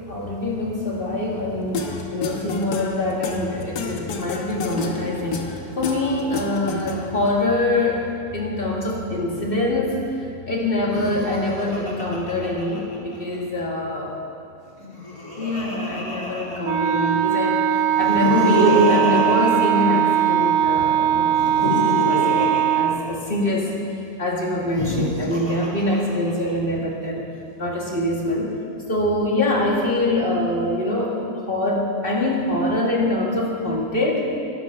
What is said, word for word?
already will survive. I mean, nursing or that and it might be traumatizing. For me, uh, horror in terms of incidents, it never, I never encountered any because, uh, yeah, I never encountered any because I, I've never been, I've never seen an accident uh, as, as serious as you have mentioned. I mean, there have been accidents here and there, but then not a serious one. So yeah, I feel uh, you know horror. I mean horror in terms of haunted.